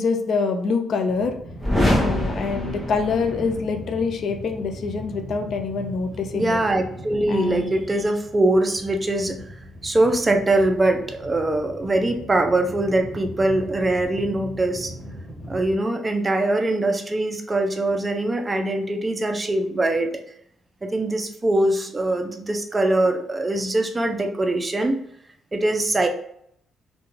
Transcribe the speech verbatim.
This is the blue color, uh, and the color is literally shaping decisions without anyone noticing Yeah, it. actually, like And it is a force which is so subtle but uh, very powerful that people rarely notice. Uh, you know, entire industries, cultures, and even identities are shaped by it. I think this force, uh, this color uh, is just not decoration, it is psych-